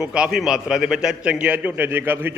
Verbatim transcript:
ਕਾਫੀ ਮਾਤਰਾ ਦੇ ਵਿੱਚ ਆ ਚੰਗੀਆਂ ਝੋਟੀਆਂ ਜੇਕਰ ਤੁਸੀਂ